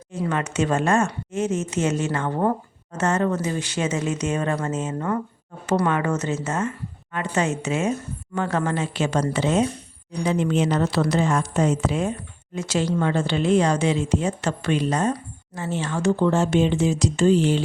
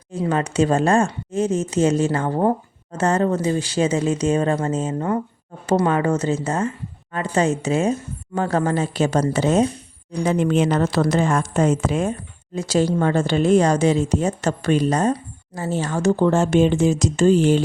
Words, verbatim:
Clean ಮಾಡ್ತೀವಲ್ಲ, ಈ ರೀತಿಯಲ್ಲಿ ನಾವು ಯಾವ್ದಾದ್ರು ಒಂದು ವಿಷಯದಲ್ಲಿ ದೇವರ ಮನೆಯನ್ನು ತಪ್ಪು ಮಾಡೋದ್ರಿಂದ ಮಾಡ್ತಾ ಇದ್ರೆ ನಮ್ಮ ಗಮನಕ್ಕೆ ಬಂದರೆ ಇದರಿಂದ ನಿಮಗೇನಾದ್ರು ತೊಂದರೆ ಆಗ್ತಾ ಇದ್ರೆ ಇಲ್ಲಿ ಚೇಂಜ್ ಮಾಡೋದ್ರಲ್ಲಿ ಯಾವುದೇ ರೀತಿಯ ತಪ್ಪು ಇಲ್ಲ. ನಾನು ಯಾವುದು ಕೂಡ ಬೇಡದೇ ಇದ್ದಿದ್ದು ಹೇಳಿ